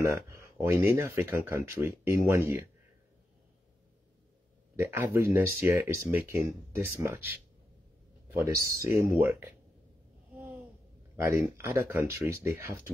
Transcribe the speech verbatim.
or in any African country in one year. The average next year is making this much for the same work. But in other countries, they have to